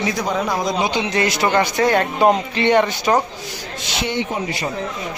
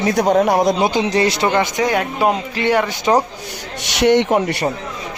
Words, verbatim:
নিতে পারেন। আমাদের নতুন যে স্টক আসছে একদম ক্লিয়ার স্টক, সেই কন্ডিশন